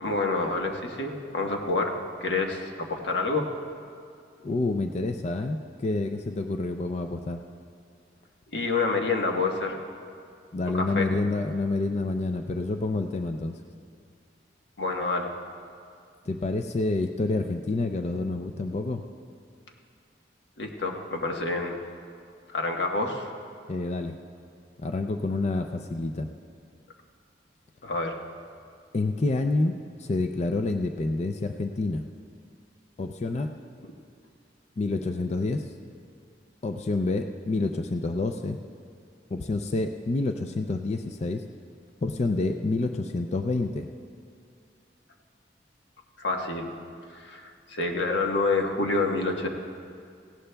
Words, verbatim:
Bueno, dale, sí, sí, vamos a jugar. ¿Querés apostar algo? Uh, me interesa, ¿eh? ¿Qué, qué se te ocurre que podemos apostar? Y una merienda puede ser. O Dale una café. merienda, una merienda mañana, pero yo pongo el tema entonces. Bueno, dale. ¿Te parece historia argentina, que a los dos nos gusta un poco? Listo, me parece bien. ¿Arrancás vos? Eh, dale. Arranco con una facilita. A ver. ¿En qué año se declaró la independencia argentina? Opción A, mil ochocientos diez. Opción B, mil ochocientos doce. Opción C, mil ochocientos dieciséis. Opción D, mil ochocientos veinte. Fácil. Se declaró el nueve de julio de mil ochocientos.